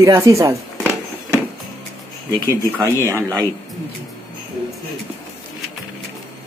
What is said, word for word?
तिरासी साल। देखिए दिखाइए यहाँ लाइट।